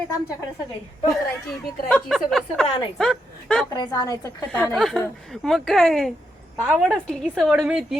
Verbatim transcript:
आमच्याकडे सगळे टोकरायची बिकरायची सगळं सगळं आणायचं, टोकरायचं आणायचं, खत आणायचं. मग काय आवड असली की सवड मिळते.